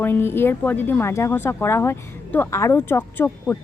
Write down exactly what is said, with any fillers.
করিনি। এরপর যদি মাজা ঘষা করা হয় তো আরও চকচক করছে।